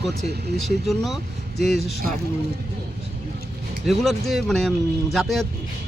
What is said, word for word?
করছে, সেই জন্য যে রেগুলার যে মানে যাতায়াত